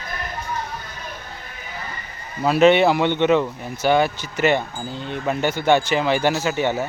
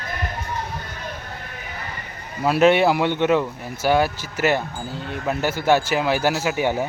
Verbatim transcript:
मंडळी अमोल गुरव यांचा चित्र्या आणि बंड्या सुद्धा आजच्या मैदानासाठी आलाय.